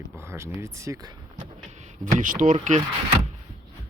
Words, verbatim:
Багажний відсік. Дві шторки.